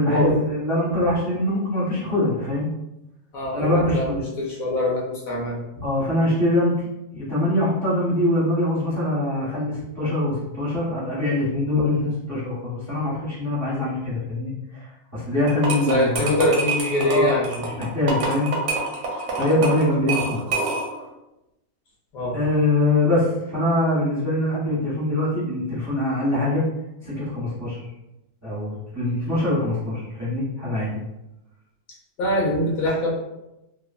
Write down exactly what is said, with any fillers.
بحيث لا نضطر واحد الشيء انه ممكن ما نقدرش ناخذهم، فاهم؟ اه انا انا ما بقدرش. مثلا بشتريش والله رولات مستعمل. اه فانا هشتري رام ثمانية واحطها جنب دي، ولما اجي اعوز مثلا اخلي ستاشر و16 ابقى ابيع الاثنين دول واجيب اتنين ستاشر وخلاص. بس انا ما اعتقدش ان انا ابقى عايز اعمل كده، فاهمني؟ اصل ليها زي فاهم. اتنين وتلاتين جيجا دي اه يعني. مش محتاج، فاهم؟ فهي ثمانية جنب دي وخلاص. اه آه بس فانا بالنسبه لي ان انا اقدم التليفون دلوقتي، ان التليفون اقل حاجه سكه خمستاشر او من اتناشر ل خمستاشر، فاهمني؟ حاجه عادي. لا عادي، ممكن تلاقي حاجة